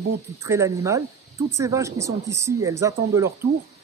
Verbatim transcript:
beau qui trait l'animal. Toutes ces vaches qui sont ici, elles attendent leur tour.